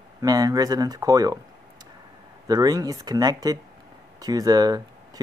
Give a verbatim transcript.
main resonant coil. The ring is connected to the